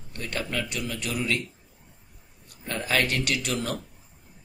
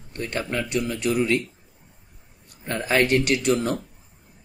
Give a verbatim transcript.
তো এটা আপনার জন্য জরুরি, আপনার আইডেন্টিটির জন্য